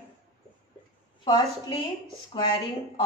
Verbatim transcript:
Firstly, squaring